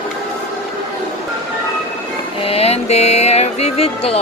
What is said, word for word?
And their vivid glow.